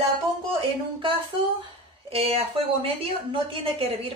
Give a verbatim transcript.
La pongo en un cazo eh, a fuego medio, no tiene que hervir